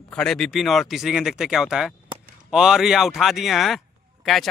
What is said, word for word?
खड़े विपिन और तीसरी गेंद देखते क्या होता है। और यहाँ उठा दिए हैं कैच।